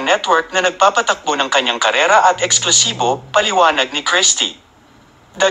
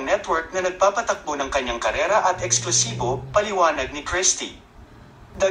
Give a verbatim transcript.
network na nagpapatakbo ng kanyang karera at eksklusibo, paliwanag ni Christie.